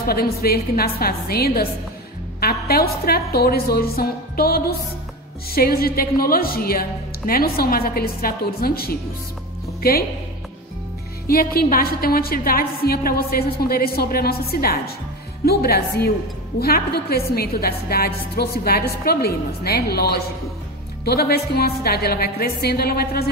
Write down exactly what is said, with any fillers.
Podemos ver que nas fazendas, até os tratores hoje são todos cheios de tecnologia, né? Não são mais aqueles tratores antigos, ok? E aqui embaixo tem uma atividadezinha para vocês responderem sobre a nossa cidade. No Brasil, o rápido crescimento das cidades trouxe vários problemas, né? Lógico, toda vez que uma cidade ela vai crescendo, ela vai trazendo